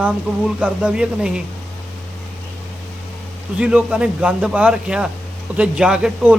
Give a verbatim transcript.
ਨਾਮ ਕਬੂਲ ਕਰਦਾ ਵੀ ਹੈ ਕਿ ਨਹੀਂ। ਤੁਸੀਂ ਲੋਕਾਂ ਨੇ ਗੰਦ ਪਾ ਰੱਖਿਆ, ਉੱਥੇ ਜਾ ਕੇ ਢੋਲ